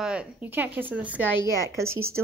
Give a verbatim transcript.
Uh, you can't kiss this guy yet because he's still